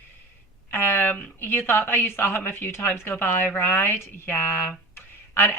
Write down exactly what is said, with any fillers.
Um, you thought that you saw him a few times go by, right? Yeah. And